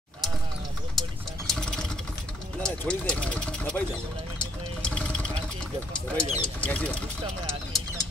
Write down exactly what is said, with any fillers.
ना ना छोड़ी दे, दबाई जाओ, दबाई जाओ, कैसी